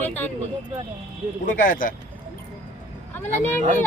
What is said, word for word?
कुठं काय आता आम्हाला